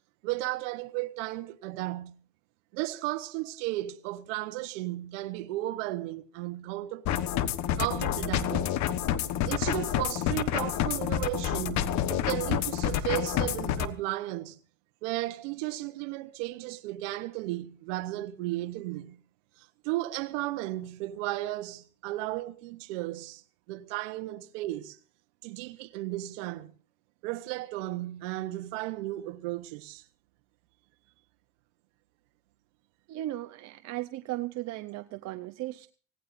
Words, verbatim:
without adequate time to adapt. This constant state of transition can be overwhelming and counterproductive. counterproductive. Instead of fostering thoughtful innovation, it can lead to surface level compliance, where teachers implement changes mechanically rather than creatively. True empowerment requires allowing teachers the time and space to deeply understand, reflect on, and refine new approaches. You know, as we come to the end of the conversation,